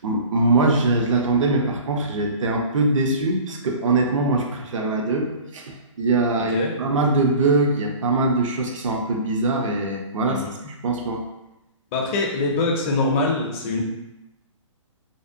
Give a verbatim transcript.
M- Moi, je, je l'attendais, mais par contre, j'ai été un peu déçu parce que honnêtement, moi, je préfère la deux. Il y a, il y a Ok. pas mal de bugs, il y a pas mal de choses qui sont un peu bizarres et voilà, c'est ce que je pense, moi. Bah après, les bugs, c'est normal. C'est une